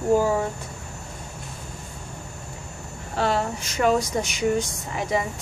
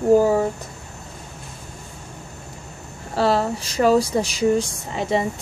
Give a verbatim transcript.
word uh, shows the shoes identity.